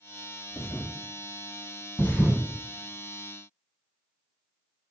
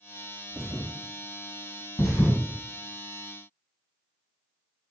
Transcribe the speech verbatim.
(no speech)